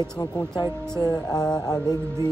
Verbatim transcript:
Être en contact avec des